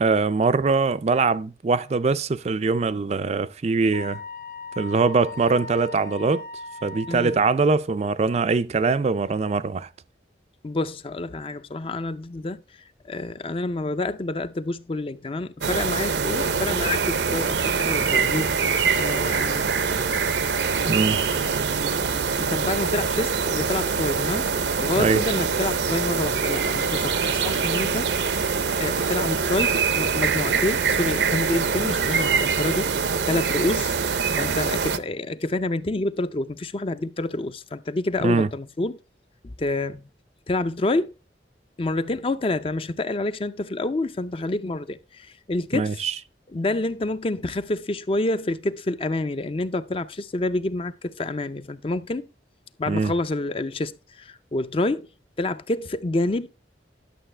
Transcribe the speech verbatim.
آه، مرة بلعب واحدة بس في اليوم اللي فيه، في اللي هو بتمرن تلات عضلات، فدي تالت مم. عضلة فمرنها أي كلام بمرنها مرة واحدة. بص هقول لك على حاجه بصراحه، انا ضد ده. آه، انا لما بدات بدات بوش بول ليج، تمام. فرق معايا في ايه؟ فرق معايا في التراي اكتر والترابيز. مم. انت بعد ما تلعب شيست بتلعب تراي، تمام. الغلط أي. جدا انك تلعب تراي مره واحده، لا. انت الصح ان انت آه، تلعب تراي مجموعتين، سوري انا دي الكلمه مش فاهمها الطريقه دي. ثلاث رؤوس. فانت كف- كفايه تمرينتين يجيب الثلاث رؤوس، مفيش واحده هتجيب الثلاث رؤوس. فانت دي كده اول غلطه. مم. المفروض ت- تلعب التراي مرتين او ثلاثه، مش هتقل عليك عشان انت في الاول، فانت خليك مرتين. الكتف ماشي. ده اللي انت ممكن تخفف فيه شويه في الكتف الامامي، لان انت بتلعب شيست ده بيجيب معاك كتف امامي، فانت ممكن بعد ما مم. تخلص ال- الشيست والتراي تلعب كتف جانبي